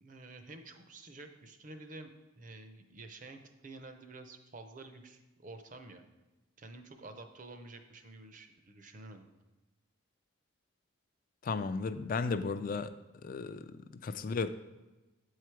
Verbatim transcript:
Eee, hem çok sıcak, üstüne bir de, eee, yaşayan kitle genelde biraz fazla lüks ortam ya. Kendimi çok adapte olamayacakmışım gibi düş düşünemedim. Tamamdır. Ben de bu arada, eee, katılıyorum.